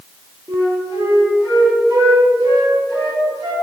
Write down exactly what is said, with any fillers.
(no speech)